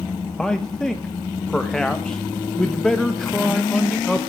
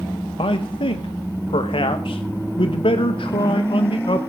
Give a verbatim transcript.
I think, perhaps, we'd better try on the